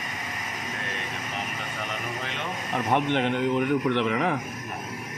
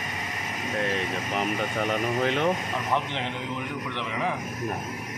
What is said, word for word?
এই যে পাম্পটা চালানো হইলো। আর ভাব লাগে না, ওই উপরে যাবে না।